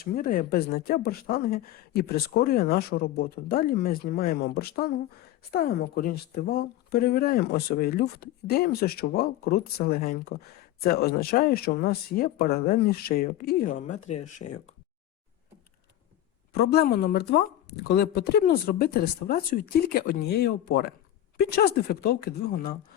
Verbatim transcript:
міряє без зняття бруштанги і прискорює нашу роботу. Далі ми знімаємо бруштангу, ставимо колінчатий вал, перевіряємо осьовий люфт і дивимося, що вал крутиться легенько. Це означає, що в нас є паралельність шийок і геометрія шийок. Проблема номер два, коли потрібно зробити реставрацію тільки однієї опори. Під час дефектовки двигуна